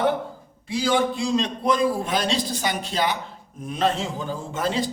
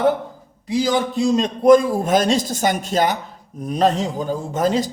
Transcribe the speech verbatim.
P और Q में कोई उभयनिष्ठ संख्या नहीं होना उभयनिष्ठ